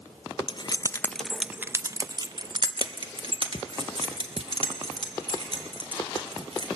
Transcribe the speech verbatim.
(no speech)